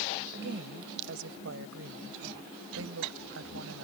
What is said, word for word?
As if by agreement, they looked at one another.